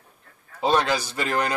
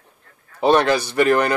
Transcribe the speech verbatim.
Hold on guys, this video ain't over.